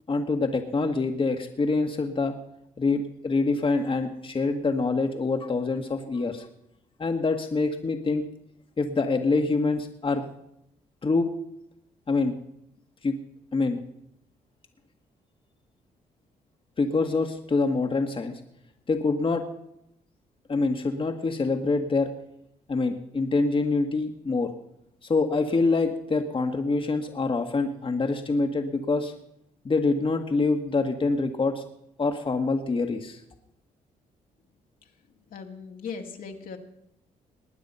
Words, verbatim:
onto the technology, they experienced the re- redefined and shared the knowledge over thousands of years. And that makes me think, if the early humans are true, I mean, you, I mean, precursors to the modern science, they could not, I mean, should not we celebrate their, I mean, ingenuity more? So I feel like their contributions are often underestimated because they did not leave the written records or formal theories. Um, yes, like uh,